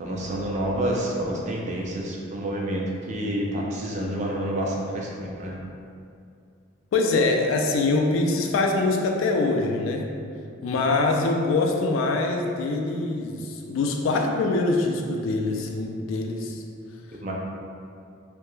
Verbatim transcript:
Estão lançando novas novas tendências para um movimento que está precisando de uma renovação faz tempo, né? Pois é, assim, o Pixies faz música até hoje, né? Mas eu gosto mais deles, dos quatro primeiros discos deles, assim, deles. Mas